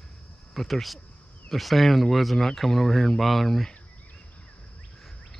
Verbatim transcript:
But they're, they're staying in the woods and not coming over here and bothering me.